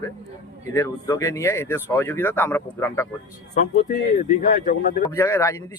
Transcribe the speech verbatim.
এদের উদ্যোগে নিয়ে এদের সহযোগিতাতে আমরা প্রোগ্রামটা করছি। সম্প্রতি দীঘায় জগন্নাথ সব জায়গায় রাজনীতি